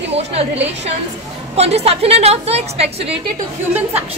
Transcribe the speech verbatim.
emotional relations. Contraception and also expectorated to human sex